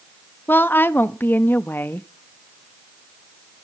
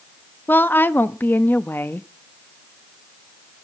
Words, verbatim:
Well, I won't be in your way.